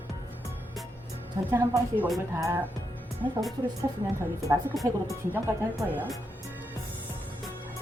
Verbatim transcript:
전체 한 번씩 얼굴 다 해서 흡수를 시켰으면 저희 이제 마스크팩으로 또 진정까지 할 거예요.